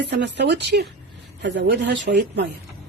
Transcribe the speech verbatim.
لسه ما استوتش هزودها شويه ميه.